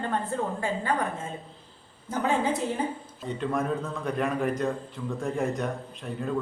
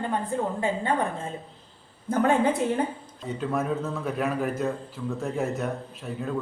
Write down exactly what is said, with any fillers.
എൻ്റെ മനസ്സിലുണ്ട്. എന്നാ പറഞ്ഞാലും നമ്മൾ എന്നാ ചെയ്യണേ? ഏറ്റുമാനൂരിൽ നിന്നും കല്യാണം കഴിച്ച ചുങ്കത്തേക്ക് അയച്ച ഷൈനിയുടെ